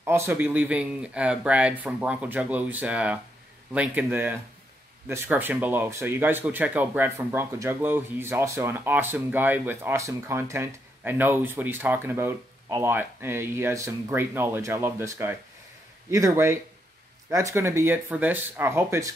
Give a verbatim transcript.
also be leaving uh, Brad from Bronco Juggalos uh, link in the description below. So you guys go check out Brad from Bronco Juggalo. He's also an awesome guy with awesome content and knows what he's talking about a lot. Uh, he has some great knowledge. I love this guy. Either way, that's going to be it for this. I hope it's